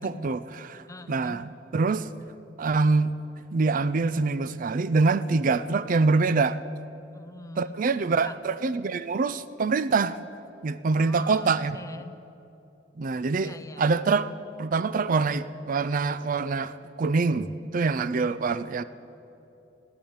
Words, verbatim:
tuh. Nah, terus um, diambil seminggu sekali dengan tiga truk yang berbeda. Truknya juga truknya juga yang ngurus pemerintah, gitu, pemerintah kota ya. Nah, jadi ada truk pertama truk warna warna warna kuning itu yang ngambil warna yang